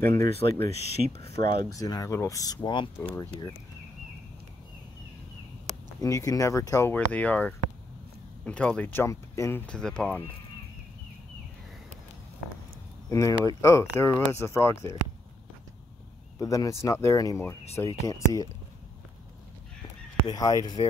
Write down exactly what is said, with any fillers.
Then there's like those sheep frogs in our little swamp over here. And you can never tell where they are until they jump into the pond. And then you're like, oh, there was a frog there. But then it's not there anymore, so you can't see it. They hide very